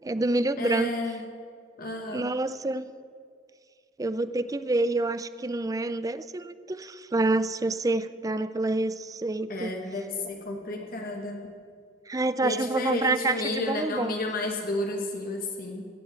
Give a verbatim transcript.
É do milho branco. É. Aham. Nossa, eu vou ter que ver. E eu acho que não é, não deve ser muito fácil acertar naquela receita. É, deve ser complicado. Ai, tô E é achando que vou comprar uma diferente o caixa de milho, né? É um bombom. milho mais duro, assim, assim.